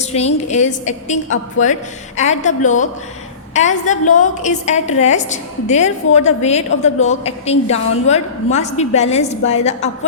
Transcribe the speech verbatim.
string is acting upward at the block. As the block is at rest, therefore the weight of the block acting downward must be balanced by the upward